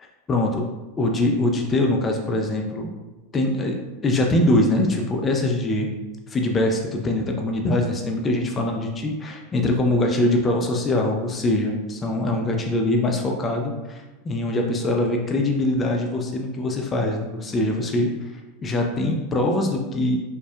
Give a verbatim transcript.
Pronto, o de, o de teu, no caso, por exemplo, tem, eh, já tem dois, né? Tipo, essas de feedbacks que tu tem dentro da comunidade, né? Você tem muita gente falando de ti, entra como gatilho de prova social, ou seja, são, é um gatilho ali mais focado em onde a pessoa ela vê credibilidade em você no que você faz, né? Ou seja, você já tem provas do que